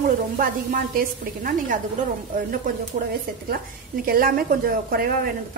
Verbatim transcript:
உங்களுக்கு ரொம்ப அதிகமான டேஸ்ட் பிடிக்கும்னா நீங்க அது கூட ரொம்ப இன்னும் கொஞ்சம் கூடவே சேர்த்துக்கலாம். இன்னைக்கு எல்லாமே கொஞ்சம் குறைவா வேணும்